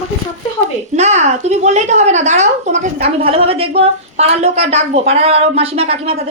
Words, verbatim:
আমাকে ছাড়তে হবে না, তুমি বললেই তো হবে না। দাঁড়াও, তোমাকে আমি ভালোভাবে দেখবো, পাড়ার লোক আর ডাকবো, পাড়ার আরো মাসিমা কাকিমা তাদের